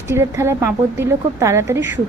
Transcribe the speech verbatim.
স্টিলের থালায় পাঁপড় দিলে খুব তাড়াতাড়ি